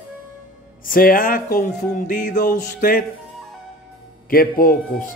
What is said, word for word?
¿Se ha confundido usted? ¡Qué poco